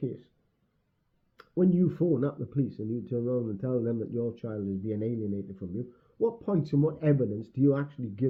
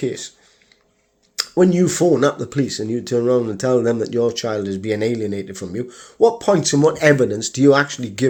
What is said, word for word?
case. When you phone up the police and you turn around and tell them that your child is being alienated from you, what points and what evidence do you actually give